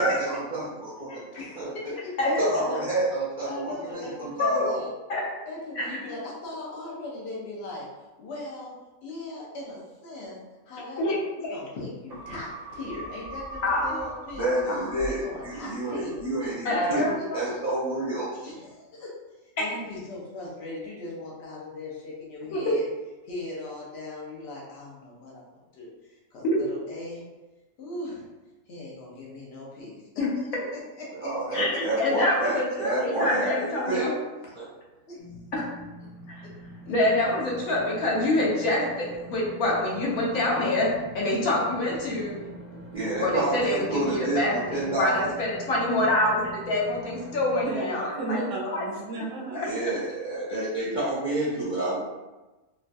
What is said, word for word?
people and I thought already they'd be like, well, yeah, in a sense. However, we're gonna take you top tier. Ain't that them sales pitch? That is it. You ain't you ain't that's so real. And you be so frustrated. You just walk out of there shaking your head, head all down. You like, I don't know what I'm gonna do. Cause little A, ooh, he ain't gonna give me no peace. Oh, that, that and that was a trip because you that, that was a trip because you had just when what when you went down there and they talked you into yeah, or they said they would give you the best and you wind up spending twenty more dollars and the daggone thing still went down. Like, what? Yeah, they, they talked me into it. I